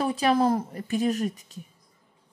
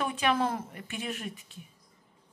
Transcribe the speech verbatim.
у тебя, мам, пережитки?